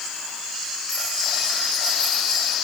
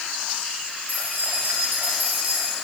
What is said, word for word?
(no speech)